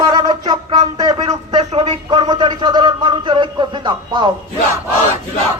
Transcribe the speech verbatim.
চক্রান্তের বিরুদ্ধে শ্রমিক কর্মচারী সাধারণ মানুষের ঐক্য জিন্দাবাদ।